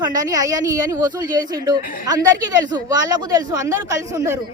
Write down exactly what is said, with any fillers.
అని అయ్యని ఇయని వసూలు చేసిండు. అందరికీ తెలుసు, వాళ్ళకు తెలుసు, అందరూ కలిసి ఉన్నారు.